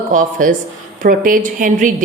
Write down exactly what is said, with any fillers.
of his protege Henry